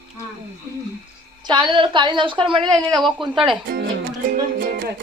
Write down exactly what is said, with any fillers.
ಚಾಲು ಕಾಲಿ ನಮಸ್ಕಾರ ಮಾಡಿಲ್ಲ ಏನಿಲ್ಲ ಹೋಗಿ ಕುಂತಾಳೆ.